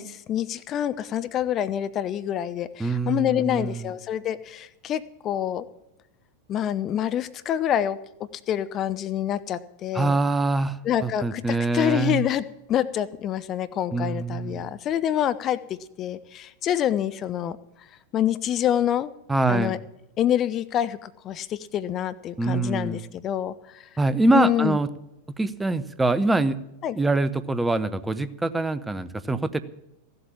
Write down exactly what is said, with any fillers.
にじかんかさんじかんぐらい寝れたらいいぐらいで、うーあんま寝れないんですよ。ん。それで結構、まあ、丸ふつかぐらい起き起きてる感じになっちゃって、ああ、なんかそうですくたくたにね。ななっちゃいましたね、今うー回の旅ん。は。それで、まあ、帰ってきて、徐々にその、ま、日常の、あの、はい。エネルギー回復、こうしてきてるなっていううー感じなんですん。けど、はい、今、あうーん。の、お聞きしたいんですが、今いはい。いられるところは、なんかご実家かなんかなんですか？それホテ